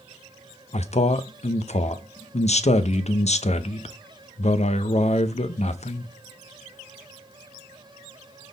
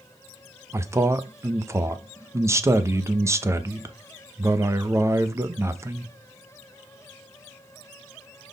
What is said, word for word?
I thought and thought and studied and studied, but I arrived at nothing.